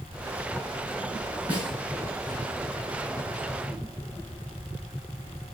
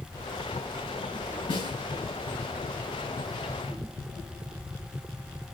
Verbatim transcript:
(no speech)